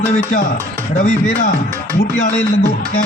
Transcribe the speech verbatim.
ਦੇ ਵਿੱਚ ਰਵੀ ਫੇਰਾ ਬੂਟੇ ਵਾਲੇ ਲੰਗੋ